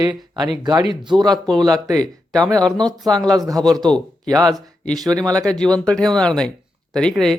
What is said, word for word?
आणि गाडी जोरात पळू लागते. त्यामुळे अर्णव चांगलाच घाबरतो की आज ईश्वरी मला काय जिवंत ठेवणार नाही. तर इकडे